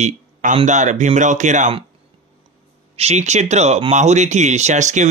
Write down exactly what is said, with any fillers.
आमदार भीमराव केराम. श्री क्षेत्र माहूर येथील शासकीय